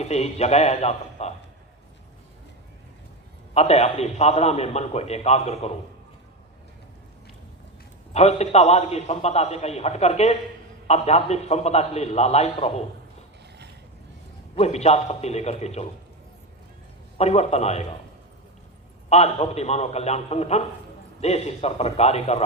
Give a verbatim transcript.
से जगाया जा सकता है। अतः अपनी साधना में मन को एकाग्र करो। भौतिकतावाद की संपदा से कहीं हट करके आध्यात्मिक संपदा के लिए लालायित रहो। वह विचार शक्ति लेकर के चलो, परिवर्तन आएगा। आज भक्ति मानव कल्याण संगठन देश स्तर पर कार्य कर रहा है।